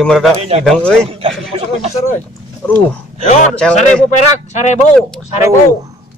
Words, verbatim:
Mereka idang euy. Aduh, seribu perak, seribu, seribu.